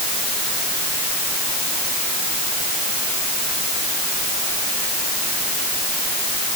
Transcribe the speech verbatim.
(no speech)